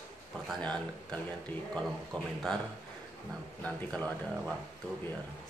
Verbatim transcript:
pertanyaan kalian di kolom komentar. Nah, nanti kalau ada waktu biar